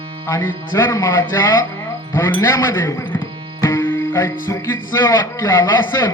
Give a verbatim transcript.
आणि जर माझ्या बोलण्यामध्ये काही चुकीचं वाक्य आलं असेल